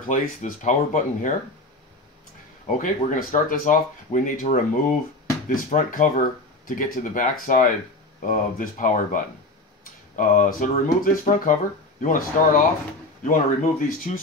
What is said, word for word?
Place this power button here. Okay, we're going to start this off. We need to remove this front cover to get to the back side of this power button. Uh, so to remove this front cover, you want to start off, you want to remove these two